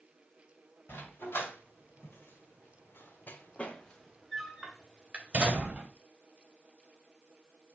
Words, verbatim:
(no speech)